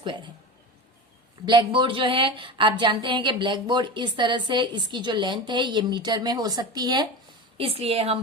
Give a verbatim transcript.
Square है। Black board जो है आप जानते हैं कि ब्लैक बोर्ड इस तरह से इसकी जो लेंथ है ये मीटर में हो सकती है, इसलिए हम